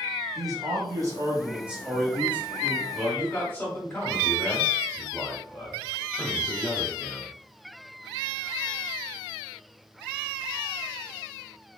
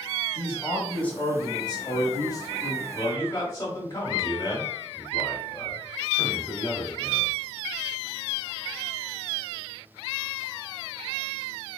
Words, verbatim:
These obvious arguments are at least... Well, you've got something coming to you then, replied Bud, turning to the other again.